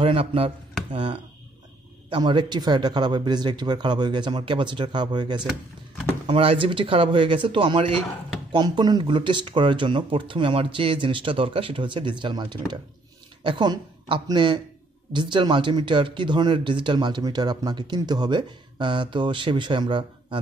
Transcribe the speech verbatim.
ধরেন আপনার আমার রেকটিফায়ারটা খারাপ হয়ে ব্রিজ রেকটিফায়ার খারাপ হয়ে গেছে, আমার ক্যাপাসিটার খারাপ হয়ে গেছে, আমার আইজিবিটি খারাপ হয়ে গেছে। তো আমার এই কম্পোনেন্টগুলো টেস্ট করার জন্য প্রথমে আমার যে জিনিসটা দরকার সেটা হচ্ছে ডিজিটাল মাল্টিমিটার। এখন আপনি ডিজিটাল মাল্টিমিটার কী ধরনের ডিজিটাল মাল্টিমিটার আপনাকে কিনতে হবে, তো সে বিষয়ে আমরা